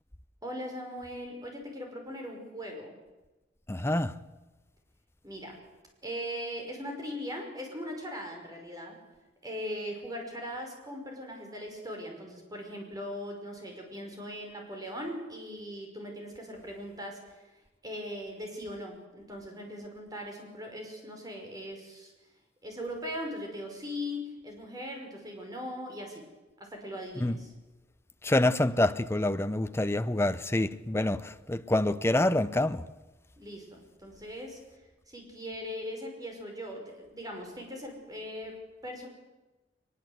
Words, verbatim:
Hola Samuel, oye, te quiero proponer un juego. Ajá. Mira, eh, es una trivia, es como una charada en realidad. Eh, jugar charadas con personajes de la historia. Entonces, por ejemplo, no sé, yo pienso en Napoleón y tú me tienes que hacer preguntas eh, de sí o no. Entonces me empiezas a preguntar, es, un pro- es no sé, es, es europeo, entonces yo te digo sí, es mujer, entonces te digo no, y así, hasta que lo Mm. adivines. Suena fantástico, Laura. Me gustaría jugar. Sí. Bueno, eh, cuando quieras arrancamos. Listo. Entonces, si quieres, empiezo yo. Te- Digamos, tiene que ser eh, personas